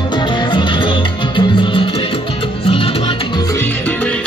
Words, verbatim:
(no speech)